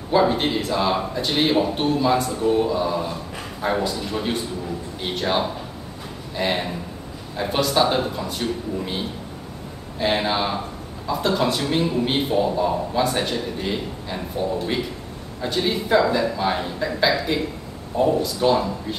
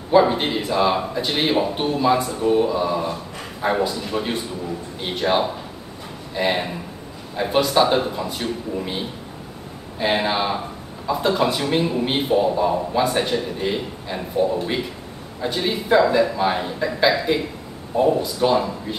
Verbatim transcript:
What we did is uh, actually about two months ago, uh, I was introduced to A-Gel, and I first started to consume Umi, and uh, after consuming Umi for about one sachet a day and for a week, I actually felt that my back, back ache all was gone, which